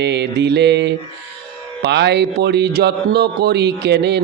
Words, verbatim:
দিলে পায় পড়ি যত্ন করি কেনে